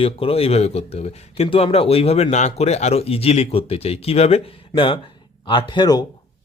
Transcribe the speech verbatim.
বিয়োগ করো, এইভাবে করতে হবে। কিন্তু আমরা ওইভাবে না করে আরও ইজিলি করতে চাই। কিভাবে না, আঠেরো